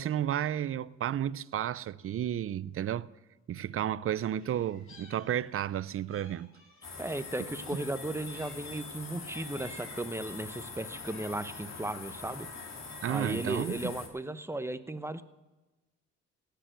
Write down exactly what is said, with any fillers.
que não vai ocupar muito espaço aqui, entendeu? E ficar uma coisa muito, muito apertada assim pro evento. É, então é que o escorregador ele já vem meio que embutido nessa cama, nessa espécie de cama elástica inflável, sabe? Ah, aí então... ele, ele é uma coisa só, e aí tem vários